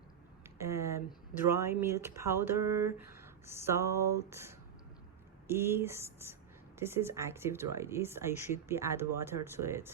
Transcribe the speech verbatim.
um, dry milk powder, salt, yeast. This is active dried yeast. I should be add water to it.